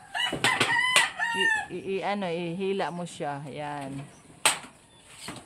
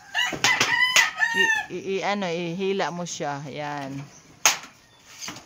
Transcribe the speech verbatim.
I, i, i ano, ihila mo siya. Yan.